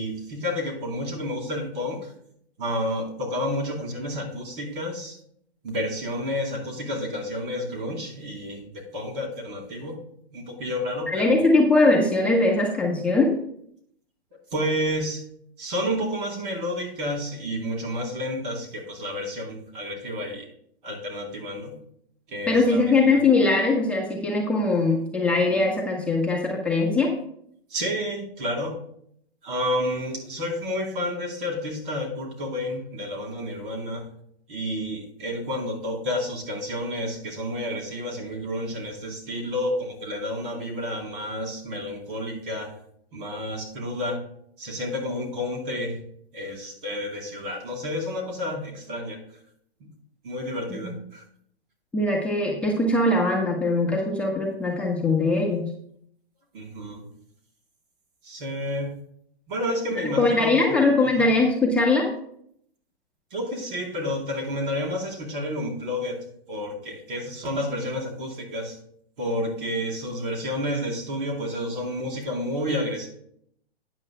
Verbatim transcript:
Y fíjate que por mucho que me gusta el punk, uh, tocaba mucho canciones acústicas, versiones acústicas de canciones grunge y de punk alternativo, un poquillo raro. ¿Salen este tipo de versiones de esas canciones? Pues son un poco más melódicas y mucho más lentas que pues la versión agresiva y alternativa, ¿no? Que Pero sí se sienten similares, o sea, sí tiene como el aire a esa canción que hace referencia. Sí, claro. Um, soy muy fan de este artista Kurt Cobain de la banda Nirvana, y él cuando toca sus canciones que son muy agresivas y muy grunge en este estilo, como que le da una vibra más melancólica, más cruda, se siente como un country este, de ciudad, no sé, es una cosa extraña, muy divertida. Mira que he escuchado la banda, pero nunca he escuchado creo que una canción de ellos. Uh-huh. Sí. Bueno, es que me imagino... ¿Recomendarías? ¿No recomendarías escucharla? Creo que sí, pero te recomendaría más escuchar el Unplugged, porque que son las versiones acústicas, porque sus versiones de estudio pues son música muy agresiva.